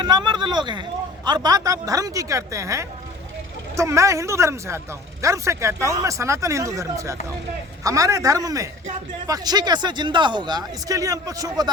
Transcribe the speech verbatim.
नामर्द लोग हैं। और बात आप धर्म की करते हैं तो मैं हिंदू धर्म से आता हूँ, गर्व से कहता हूँ मैं सनातन हिंदू धर्म से आता हूँ। हमारे धर्म में पक्षी कैसे जिंदा होगा इसके लिए हम पक्षियों को